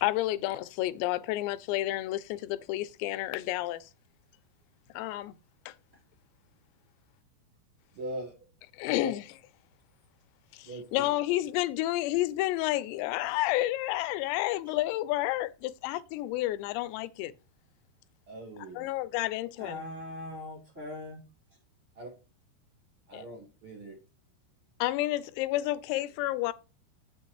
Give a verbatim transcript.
I really don't sleep, though. I pretty much lay there and listen to the Police Scanner or Dallas. Um, the, no, he's been doing, he's been like, hey, Bluebird, just acting weird, and I don't like it. Oh. I don't know what got into him. Oh, okay. I don't, I don't either. I mean, it's it was okay for a while.